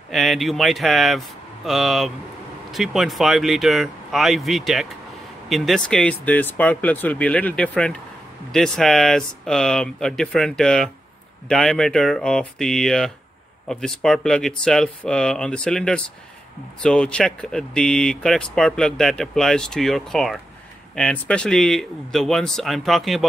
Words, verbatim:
and you might have um, three point five liter I V TEC. In this case, the spark plugs will be a little different. This has um, a different uh, diameter of the uh, of the spark plug itself uh, on the cylinders. So check the correct spark plug that applies to your car, and especially the ones I'm talking about.